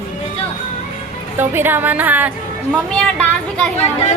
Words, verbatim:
तो फिर हम मम्मी यार डांस भी करेंगे।